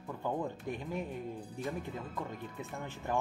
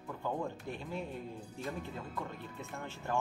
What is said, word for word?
Por favor, déjeme, eh, dígame que tengo que corregir, que esta noche trabajo.